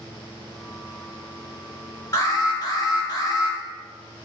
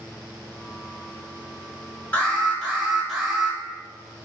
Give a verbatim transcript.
(no speech)